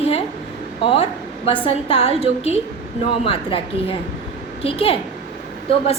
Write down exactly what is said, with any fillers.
है और बसंताल जो कि नौ मात्रा की है। ठीक है, तो बस